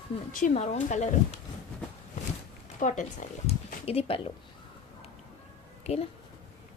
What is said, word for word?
మంచి maroon colour cotton sari, ఇది పళ్ళు. ఓకేనా?